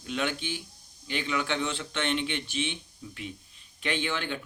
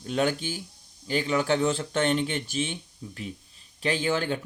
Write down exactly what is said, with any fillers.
लड़की एक लड़का भी हो सकता है, यानी कि जी बी। क्या ये वाली घटना